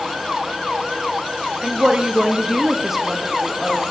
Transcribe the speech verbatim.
And what are you going to do with this wonderful oak?